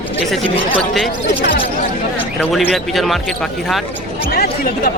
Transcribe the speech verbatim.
এসেছি ভিজিট করতে। এটা বলিভিয়া পিজন মার্কেট পাখিরহাট।